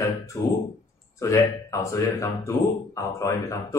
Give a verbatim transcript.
Then two, so that our sodium become two, our chlorine become two.